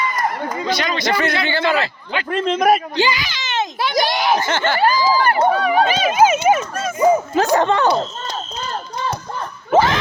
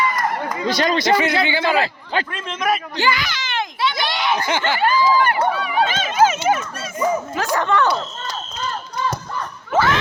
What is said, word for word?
وصل وصل فري فري كاميرا فري ميمري ياي نصبوا